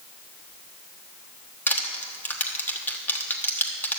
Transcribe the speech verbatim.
(no speech)